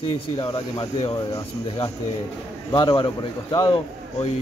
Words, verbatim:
Sí, sí, la verdad que Mateo hace un desgaste bárbaro por el costado. Hoy